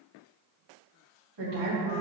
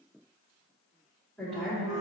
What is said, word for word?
For dark